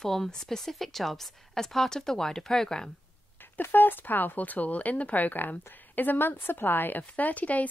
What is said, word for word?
perform specific jobs as part of the wider programme. The first powerful tool in the programme is a month's supply of thirty days